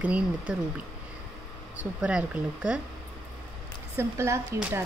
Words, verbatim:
green with the ruby. சூப்பராக இருக்குது லுக்கு. சிம்பிளாக க்யூட்டாக